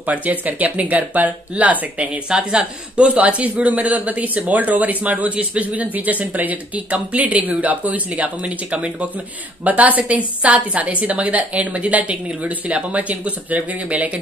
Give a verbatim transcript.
Purchase करके अपने घर पर ला सकते हैं। साथ ही साथ दोस्तों आज की इस वीडियो मेरे द्वारा बताई इस बोल्ट रोवर स्मार्ट वॉच की स्पेसिफिकेशन, फीचर्स एंड प्राइस की कंप्लीट रिव्यू वीडियो आपको इसलिए आप हमें नीचे कमेंट बॉक्स में बता सकते हैं। साथ ही साथ ऐसी धमाकेदार एंड मजेदार टेक्निकल वीडियोस के लिए आप हमारे चैनल को सब्सक्राइब करके बेल आइकन